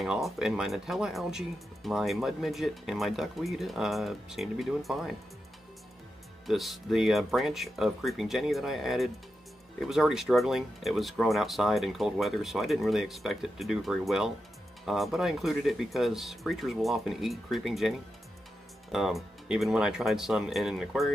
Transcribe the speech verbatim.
off, and my Nutella algae, my mud midget, and my duckweed uh, seem to be doing fine. This the uh, branch of Creeping Jenny that I added, it was already struggling. It was grown outside in cold weather, so I didn't really expect it to do very well. Uh, but I included it because creatures will often eat Creeping Jenny. Um, even when I tried some in an aquarium,